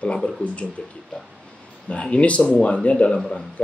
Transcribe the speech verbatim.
telah berkunjung ke kita. Nah, ini semuanya dalam rangka